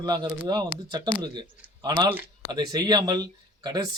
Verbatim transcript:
தான் வந்து சட்டம் இருக்குது. ஆனால் அதை செய்யாமல் கடைசி